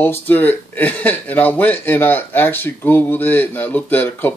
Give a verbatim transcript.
Holster, and I went and I actually Googled it and I looked at a couple